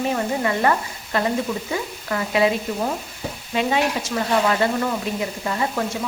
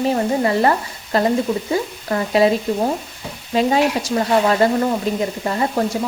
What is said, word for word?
வந்து நல்லா கலந்து கொடுத்து கிளறிக்குவோம். வெங்காயம் பச்சை மிளகாய் வதங்கணும் அப்படிங்கிறதுக்காக கொஞ்சமாக